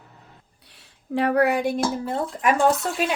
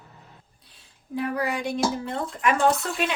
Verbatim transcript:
Now we're adding in the milk. I'm also going to